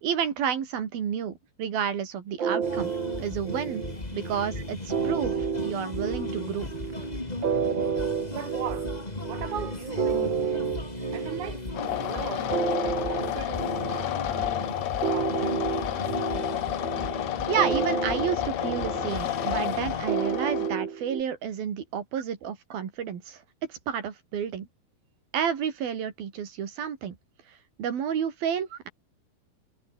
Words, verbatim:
Even trying something new, regardless of the outcome, is a win because it's proof you are willing to grow. But what? What about you when you fail? I would like to Yeah, even I used to feel the same, but then I realized that failure isn't the opposite of confidence, it's part of building. Every failure teaches you something. The more you fail,